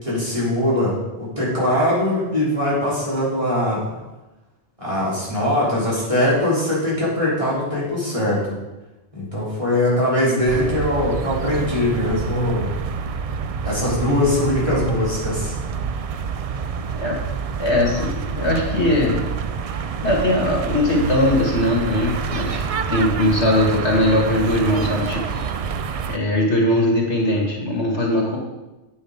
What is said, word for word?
que ele simula o teclado e vai passando a, as notas, as teclas, você tem que apertar no tempo certo. Então foi através dele que eu, que eu aprendi mesmo essas duas únicas músicas. É, é assim, eu acho que é, tem, eu não sei tanto assim não também, mas tenho começado a tocar melhor com as duas mãos, sabe? Tipo, é, as duas mãos independentes, uma mão faz uma